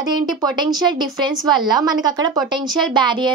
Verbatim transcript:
అదేంటి potential difference వల్ల మనకు అక్కడ పొటెన్షియల్ బ్యారియర్